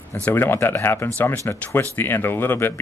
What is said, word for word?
And so we don't want that to happen. So I'm just going to twist the end a little bit